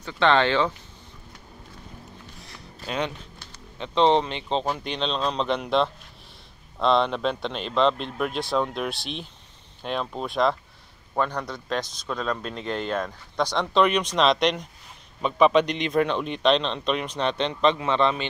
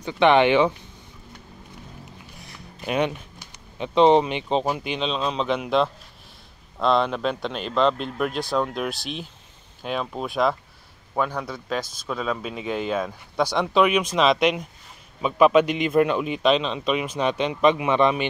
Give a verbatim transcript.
Ito tayo. Ayan. Ito, may kukunti na lang ang maganda. Uh, nabenta na iba. Bilbergia Soundersea. Ayan po siya. one hundred pesos ko na lang binigay yan. Tapos, anthuriums natin. Magpapadeliver na ulit tayo ng anthuriums natin pag marami